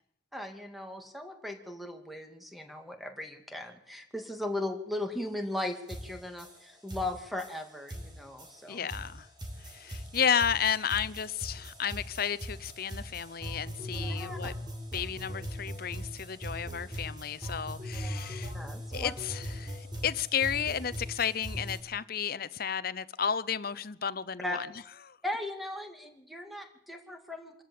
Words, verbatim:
Uh, you know, celebrate the little wins, you know, whatever you can. This is a little little human life that you're gonna love forever, you know, so Yeah. Yeah, and I'm just I'm excited to expand the family and see Yeah, what baby number three brings to the joy of our family. So that's it's wonderful. it's scary and it's exciting and it's happy and it's sad and it's all of the emotions bundled into one. Yeah, you know, and, and you're not different from